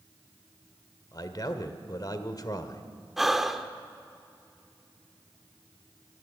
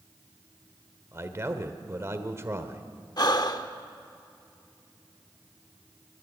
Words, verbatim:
I doubt it, but I will try.